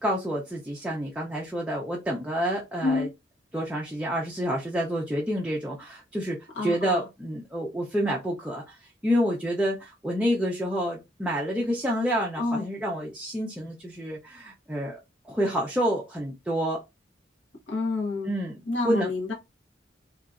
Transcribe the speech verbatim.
告诉我自己，像你刚才说的，我等个呃嗯多长时间，二十四小时再做决定这种，就是觉哦得嗯呃我非买不可。因为我觉得我那个时候买了这个项链呢，好像哦，是让我心情就是呃会好受很多。嗯，嗯，那不能我明白。